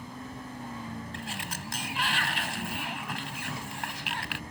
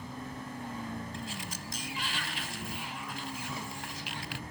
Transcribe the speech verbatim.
(no speech)